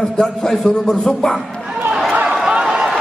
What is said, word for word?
Dan saya suruh bersumpah